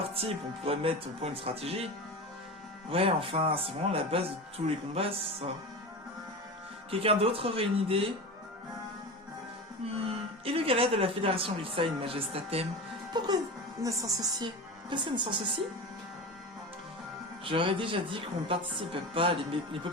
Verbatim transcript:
type, on pourrait mettre au point une stratégie. Ouais, enfin, c'est vraiment la base de tous les combats, ça. Quelqu'un d'autre aurait une idée? hmm. Et le gala de la Fédération Luxine Majestatem? Pourquoi ne s'en soucier? Personne ne s'en soucie? J'aurais déjà dit qu'on ne participait pas à l'épopée